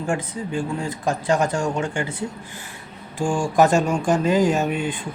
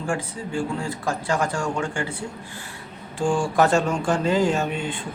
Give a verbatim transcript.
কাটছি, বেগুনে কাঁচা কাঁচা করে কেটেছি। তো কাঁচা লঙ্কা নিয়ে আমি